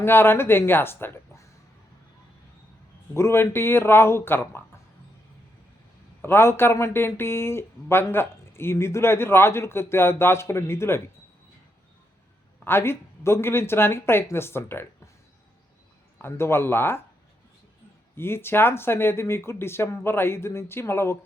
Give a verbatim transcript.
బంగారాన్ని దెంగేస్తాడు. గురువు ఏంటి? రాహుకర్మ. రాహుకర్మ అంటే ఏంటి? బంగా ఈ నిధులు, అది రాజులు దాచుకునే నిధులు, అవి అవి దొంగిలించడానికి ప్రయత్నిస్తుంటాడు. అందువల్ల ఈ ఛాన్స్ అనేది మీకు డిసెంబర్ ఐదు నుంచి మళ్ళీ